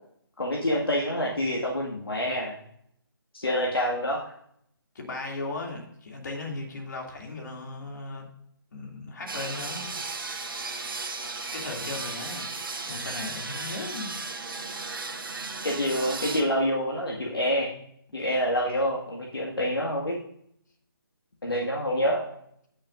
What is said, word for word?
Còn cái chiên tây nó là cái gì tao quên mẹ. Chia ra chào luôn đó. Cái bay vô á, chiên tây nó như chiên lao thẳng cho nó hát lên đó. Cái thời chơi mình á, cái này cái chiều cái chiều lao vô của nó là chiều E, chiều E là lao vô, còn cái chiều tây nó không biết. Bên đây nó không nhớ.